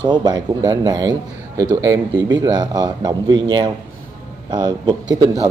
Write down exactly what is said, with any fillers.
Số bạn cũng đã nản thì tụi em chỉ biết là uh, động viên nhau, uh, vực cái tinh thần